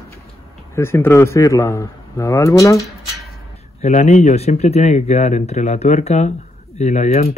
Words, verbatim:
es introducir la, la válvula. El anillo siempre tiene que quedar entre la tuerca y la llanta.